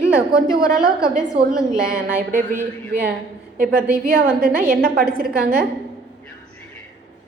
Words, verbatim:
இல்லை கொஞ்சம் ஓரளவுக்கு அப்படியே சொல்லுங்களேன். நான் இப்படியே வி இப்போ திவ்யா வந்துன்னா என்ன படிச்சிருக்காங்க?